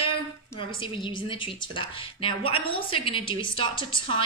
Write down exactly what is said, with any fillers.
We're obviously reusing the treats for that. Now what I'm also going to do is start to tie